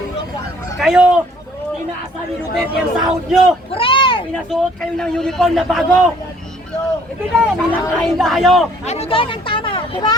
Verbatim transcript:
Kayo, inaasahan ni Duterte ang sahod nyo. Correct! Pinasuot kayo ng uniform na bago. Pinakain tayo. Ano doon ang tama? Diba?